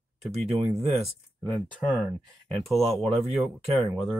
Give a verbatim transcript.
to be doing this, and then turn and pull out whatever you're carrying, whether